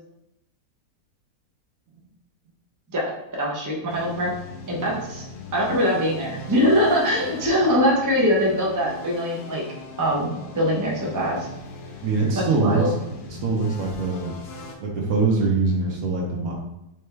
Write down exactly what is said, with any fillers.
Yeah, down the street from my old park, and that's I don't remember that being there. So that's crazy that they built that three million like um building there so fast. I mean, it That's still looks, wild. it still looks like the like the photos they're using are still like the mo-